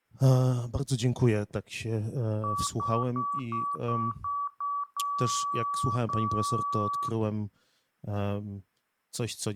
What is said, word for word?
Bardzo dziękuję, tak się wsłuchałem i też jak słuchałem pani profesor, to odkryłem coś, co